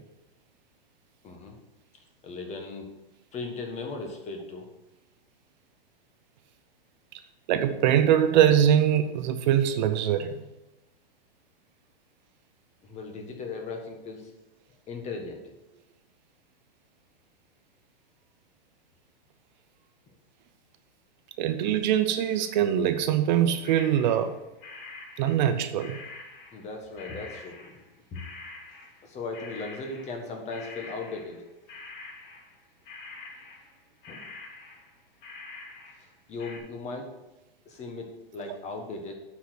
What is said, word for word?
Mm-hmm. Like printed memory speed too. Like a print advertising the feels luxury. Well, digital everything feels intelligent. Intelligences can like sometimes feel uh, unnatural. That's right, that's true. So I think luxury can sometimes feel outdated. You you might seem it like outdated,